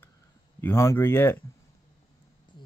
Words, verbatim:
You hungry yet?